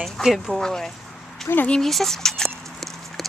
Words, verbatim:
Good boy. Bruno, can you use this?